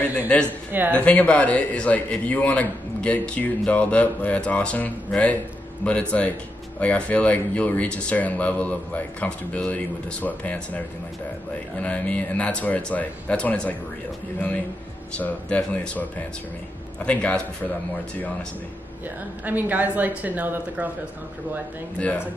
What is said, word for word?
everything. There's yeah. the thing about it is like if you want to get cute and dolled up, like that's awesome, right? But it's like like I feel like you'll reach a certain level of like comfortability with the sweatpants and everything like that, like yeah. you know what I mean? And that's where it's like that's when it's like real, you feel mm-hmm. me? So definitely the sweatpants for me. I think guys prefer that more too, honestly. Yeah, I mean guys like to know that the girl feels comfortable, I think. Yeah. That's like